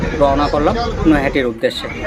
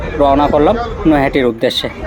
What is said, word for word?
রওনা করলাম নৈহাটির উদ্দেশ্যে।